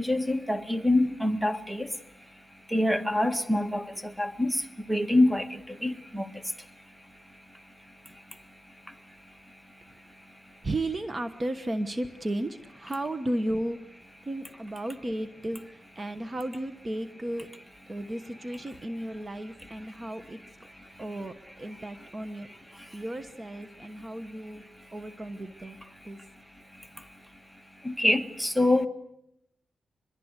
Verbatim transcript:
teaches you that even on tough days, there are small pockets of happiness waiting quietly to be noticed. Healing after friendship change, how do you think about it, and how do you take uh, uh, this situation in your life, and how it's uh, impact on your, yourself, and how you overcome with that this. Okay, so